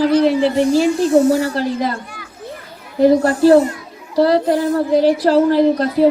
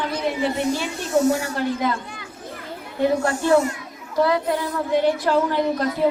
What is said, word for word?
Una vida independiente y con buena calidad. Educación. Todos tenemos derecho a una educación